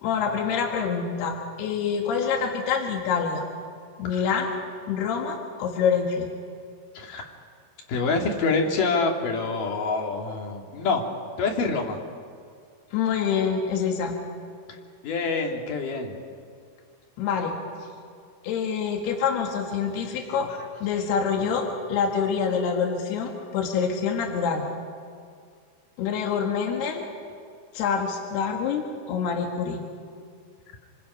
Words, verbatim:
Bueno, la primera pregunta. Eh, ¿cuál es la capital de Italia? ¿Milán, Roma o Florencia? Te voy a decir Florencia, pero... no, te voy a decir Roma. Muy bien, es esa. Bien, qué bien. Vale. Eh, ¿Qué famoso científico desarrolló la teoría de la evolución por selección natural? ¿Gregor Mendel, Charles Darwin o Marie Curie?